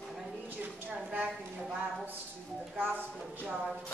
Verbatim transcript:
And I need you to turn back in your Bibles to the Gospel of John.